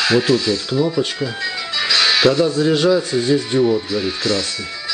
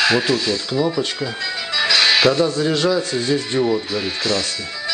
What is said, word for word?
Вот тут вот кнопочка. Когда заряжается, здесь диод горит красный.